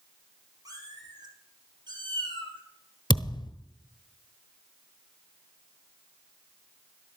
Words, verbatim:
(no speech)